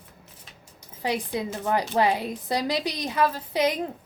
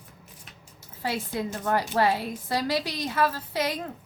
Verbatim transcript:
facing the right way. So maybe have a think